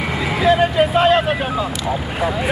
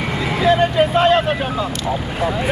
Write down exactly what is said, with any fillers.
İsteyene ceza yazacağım bak.